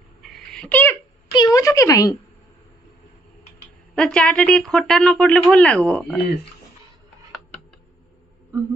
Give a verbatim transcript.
कि पीउछु कि भाई तो चाटा टे खट्टा न पड़ले भल लागबो।